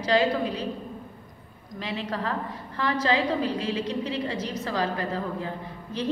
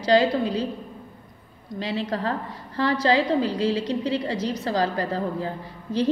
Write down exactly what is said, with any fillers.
चाय तो मिली? मैंने कहा, हाँ चाय तो मिल गई, लेकिन फिर एक अजीब सवाल पैदा हो गया। यही